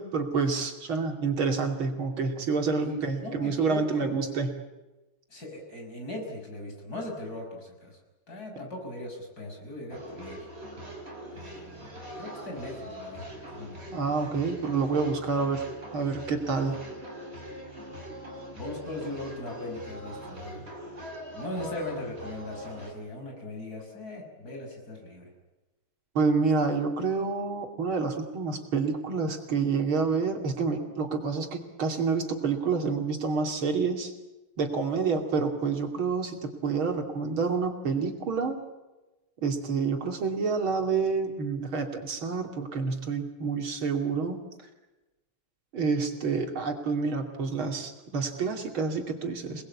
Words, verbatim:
pero pues suena interesante, como que sí va a ser algo que, que No, muy en seguramente me Netflix, guste. sí, en, en Netflix la he visto. No es de terror, por si acaso. Ta- tampoco diría suspenso, yo diría comedia. Eh, creo que está en Netflix, la vi, si no me equivoco. Ah, ok, pues lo voy a buscar a ver, a ver qué tal. ¿Vos cuál ha sido la última peli que has visto? Eh, no necesariamente recomendación, así, a una que me digas, eh, vela si estás libre. Pues mira, yo creo una de las últimas películas que llegué a ver, es que me- lo que pasa es que casi no he visto películas, he visto más series de comedia, pero pues yo creo si te pudiera recomendar una película, este, yo creo sería la de, mm, deja de pensar porque no estoy muy seguro. Este, ay, pues mira, pues las, las clásicas, así que tú dices.